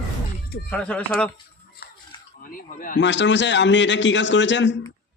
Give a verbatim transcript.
Master মশাই, আপনি এটা কি কাজ করেছেন?